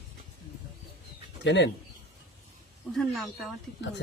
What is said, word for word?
চেনেন? ওনার নামটা আমার ঠিক